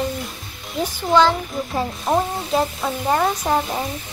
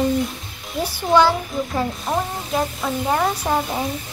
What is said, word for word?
And this one you can only get on level seven.